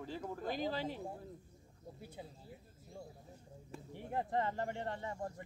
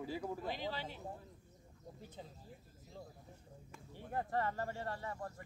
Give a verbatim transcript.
ठीक है अच्छा, अल्लाह बढ़िया, अल्लाह बहुत